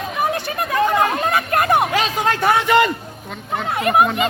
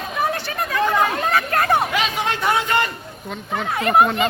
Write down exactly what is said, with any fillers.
তাহলে সেটা দেখো না, হলো না কেন? এই সবাই থামো, চল। তোমার তোমার তোমার নাম